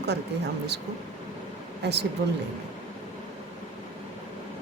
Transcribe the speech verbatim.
करके हम इसको ऐसे बुन लेंगे।